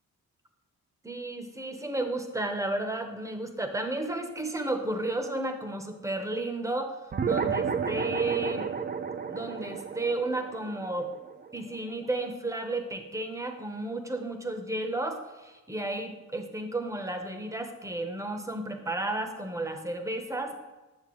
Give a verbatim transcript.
Sí, sí, sí me gusta, la verdad me gusta. También, ¿sabes qué se me ocurrió? Suena como súper lindo, donde esté, donde esté una como piscinita inflable pequeña con muchos, muchos hielos y ahí estén como las bebidas que no son preparadas, como las cervezas